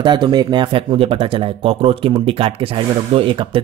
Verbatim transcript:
पता है तुम्हें एक नया फैक्ट मुझे पता चला है, कॉकरोच की मुंडी काट के साइड में रख दो, एक हफ्ते